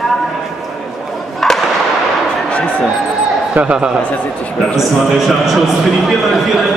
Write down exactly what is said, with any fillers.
Scheiße. Das ist ja siebzig. Das war der Startschuss für die vier mal vier.